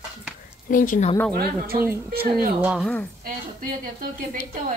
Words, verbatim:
nên chỉ nó nấu của chung chung yếu ha.